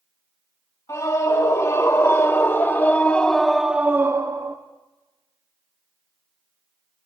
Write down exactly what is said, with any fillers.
(no speech)